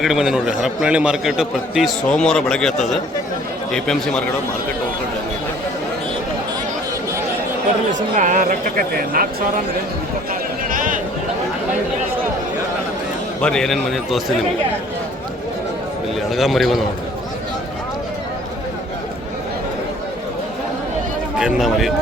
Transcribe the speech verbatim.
ಬಂದೆ ನೋಡ್ರಿ ಹರಪನಹಳ್ಳಿ ಮಾರ್ಕೆಟ್ ಪ್ರತಿ ಸೋಮವಾರ ಬೆಳಗ್ಗೆ ಇರ್ತದೆ. A P M C market market ಹೋಗ್ಕೊಂಡು ಬರ್ರಿ ಏನೇನು ಮನೆ ತೋರಿಸ್ತೀನಿ ನಿಮಗೆ. ಇಲ್ಲಿ ಅಳಗ ಮರಿ ಬಂದ ನೋಡ್ರಿ, ಎನ್ನ ಮರಿ